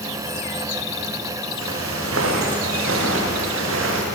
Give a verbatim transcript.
(no speech)